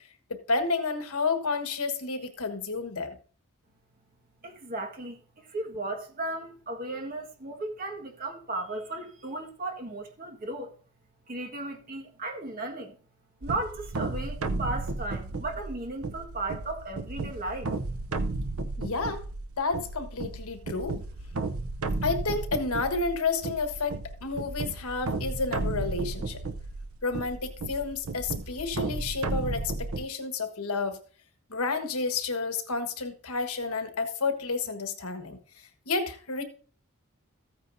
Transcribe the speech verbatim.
depending on how consciously we consume them. Exactly. If we watch them, awareness movie can become powerful tool for emotional growth, creativity and learning. Not just a way to pass time, but a meaningful part of everyday life. Yeah, that's completely true. I think another interesting effect movies have is in our relationship. Romantic films especially shape our expectations of love, grand gestures, constant passion, and effortless understanding. Yet, re-